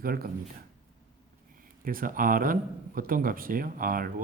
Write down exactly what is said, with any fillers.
이걸 겁니다. 그래서 R은 어떤 값이에요? 알 원